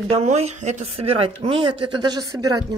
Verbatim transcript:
Домой это собирать. Нет, это даже собирать не